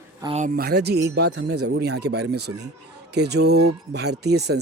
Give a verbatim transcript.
महाराज जी, एक बात हमने ज़रूर यहाँ के बारे में सुनी कि जो भारतीय